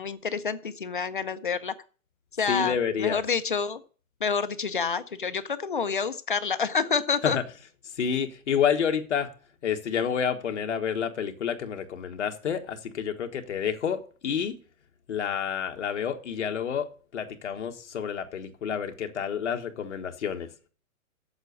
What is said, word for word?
Muy interesante y sí me dan ganas de verla. O Sí, sea, mejor deberías. dicho, mejor dicho, ya, yo, yo, yo creo que me voy a buscarla. Sí, igual yo ahorita, este, ya me voy a poner a ver la película que me recomendaste, así que yo creo que te dejo y la, la veo y ya luego platicamos sobre la película a ver qué tal las recomendaciones.